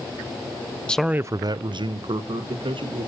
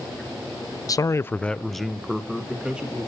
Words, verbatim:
Sorry for that, resumed Kirker, because it was